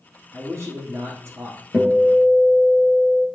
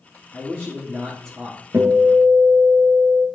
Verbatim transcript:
I wish it would not talk.